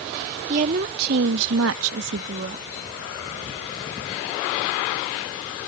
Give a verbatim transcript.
He had not changed much as he grew up.